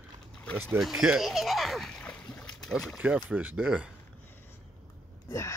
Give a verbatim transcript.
That's that cat. That's a catfish there. Yeah.